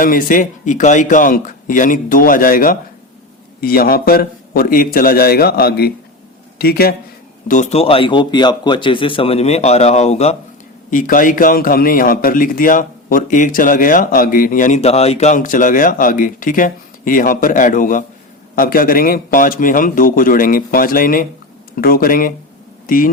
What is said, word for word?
में से इकाई का अंक यानी दो आ जाएगा यहां पर और एक चला जाएगा आगे। ठीक है दोस्तों, आई होप ये आपको अच्छे से समझ में आ रहा होगा। इकाई का अंक हमने यहाँ पर लिख दिया और एक चला गया आगे, यानी दहाई का अंक चला गया आगे। ठीक है, ये यहाँ पर ऐड होगा। अब क्या करेंगे, पांच में हम दो को जोड़ेंगे, पांच लाइनें ड्रॉ करेंगे, तीन